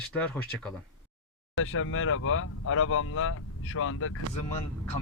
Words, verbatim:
Arkadaşlar hoşça kalın. Arkadaşlar merhaba. Arabamla şu anda kızımın